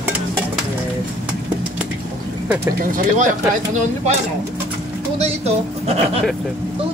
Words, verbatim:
Hanggang sariwa, kahit ano nyo pa yan. Tunay ito.